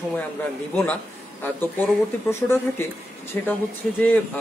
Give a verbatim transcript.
সময় আমরা নিব না। তো পরবর্তী প্রশ্নটা থাকে সেটা হচ্ছে যে